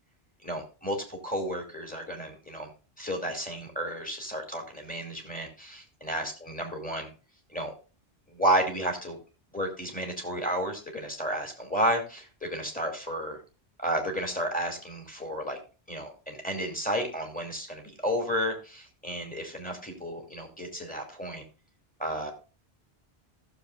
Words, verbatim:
You know, multiple coworkers are gonna, you know, feel that same urge to start talking to management and asking, number one, you know, why do we have to work these mandatory hours? They're gonna start asking why. They're gonna start for uh, they're gonna start asking for, like, you know, an end in sight on when this is gonna be over. And if enough people, you know, get to that point, uh,